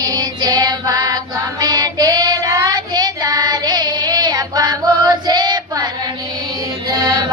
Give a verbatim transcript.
જેવા ગમે તેરા તે તારે અપાવો છે પરણી.